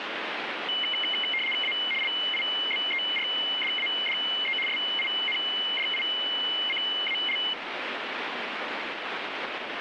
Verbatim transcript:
(no speech)